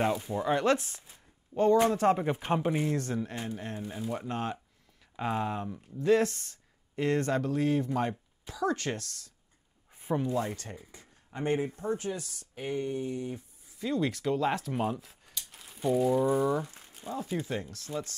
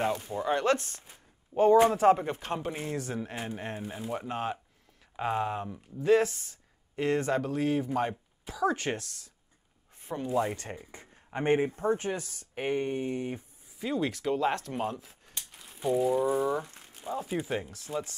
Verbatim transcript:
out for. All right, let's, well, we're on the topic of companies and, and, and, and whatnot. Um, this is, I believe, my purchase from Litake. I made a purchase a few weeks ago, last month, for, well, a few things. Let's